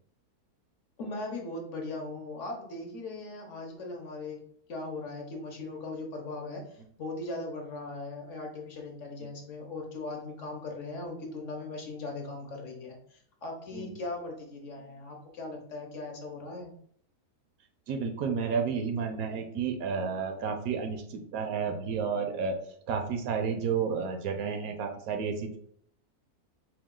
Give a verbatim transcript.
मैं भी बहुत बढ़िया हूँ। आप देख ही रहे हैं आजकल हमारे क्या हो रहा है कि मशीनों का जो प्रभाव है बहुत ही ज़्यादा बढ़ रहा है आर्टिफिशियल जी, इंटेलिजेंस में, और जो आदमी काम कर रहे हैं उनकी तुलना में मशीन ज़्यादा काम कर रही है। आपकी जी। क्या प्रतिक्रिया है? आपको क्या लगता है, क्या ऐसा हो रहा है? जी, बिल्कुल, मेरा भी यही मानना है कि अ, काफ़ी अनिश्चितता है अभी और अ, काफ़ी सारी जो अ, जगहें हैं, काफ़ी सारी ऐसी